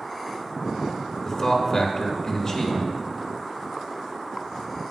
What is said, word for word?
The thought factor in achievement.